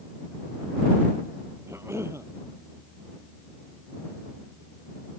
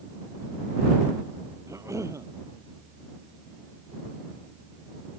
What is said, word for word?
(no speech)